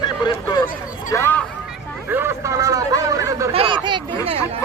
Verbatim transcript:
पर्यंत त्या देवस्थानाला